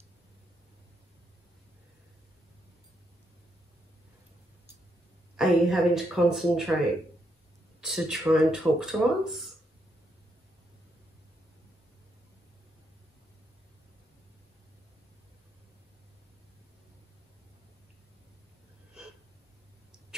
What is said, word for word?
Are you having to concentrate to try and talk to us?